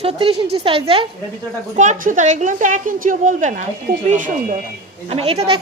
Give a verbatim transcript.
ছত্রিশ ইঞ্চি সাইজের কট সুতার, এগুলো তো এক ইঞ্চিও বলবে না, খুবই সুন্দর। আমি এটা